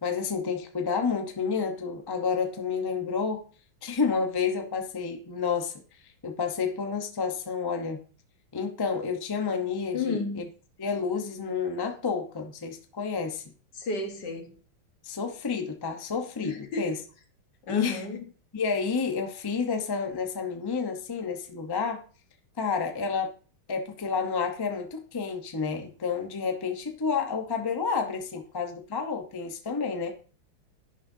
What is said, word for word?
Mas assim, tem que cuidar muito, menina. Tu, agora tu me lembrou que uma vez eu passei, nossa, eu passei por uma situação, olha. Então, eu tinha mania de Hum, eu ter luzes no- na touca, não sei se tu conhece. sei, sei. Sofrido, tá? Sofrido, pensa. E, Aham. e aí eu fiz nessa, nessa menina, assim, nesse lugar, cara, ela é porque lá no Acre é muito quente, né? Então, de repente, tu, a- o cabelo abre, assim, por causa do calor, tem isso também, né?